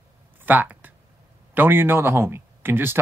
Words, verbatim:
Fact. Don't even know the homie. Can just tell.